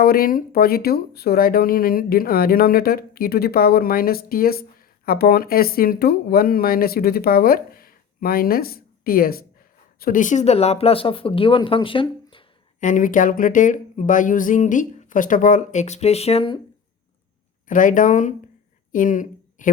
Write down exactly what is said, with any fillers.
power n positive, so write down in uh, denominator e to the power minus ts upon s into one minus e to the power minus ts. So this is the Laplace of a given function, and we calculated by using the first of all expression write down in